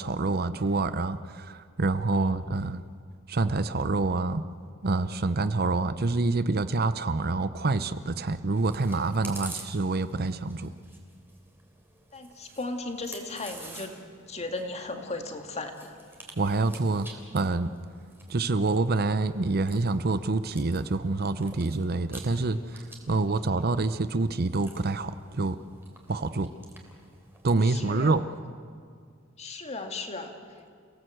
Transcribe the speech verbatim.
炒肉啊、猪耳啊，然后嗯、呃、蒜苔炒肉啊，呃笋干炒肉啊，就是一些比较家常然后快手的菜。如果太麻烦的话，其实我也不太想做。但光听这些菜，你就觉得你很会做饭。我还要做，呃，就是我我本来也很想做猪蹄的，就红烧猪蹄之类的，但是呃我找到的一些猪蹄都不太好，就不好做，都没什么肉。是啊是啊，